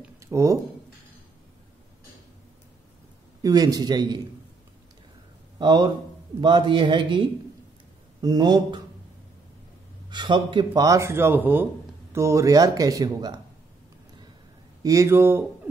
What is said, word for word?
ओ UNC चाहिए। और बात यह है कि नोट सबके पास जब हो तो रेयर कैसे होगा। ये जो